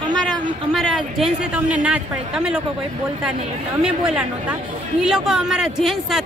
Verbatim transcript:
અમારા અમારા જેન્ટ્સે તો અમને ના જ પડે, તમે લોકો કોઈ બોલતા નહીં, એટલે અમે બોલ્યા નહોતા. એ લોકો અમારા જેન્ટ્સ સાથે